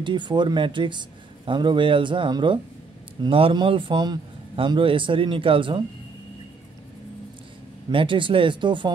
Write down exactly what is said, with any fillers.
T four matrix हाम्रो भइहाल्छ। हाम्रो नर्मल फर्म हाम्रो यसरी निकाल्छौं। मैट्रिक्सलाई यस्तो फर्म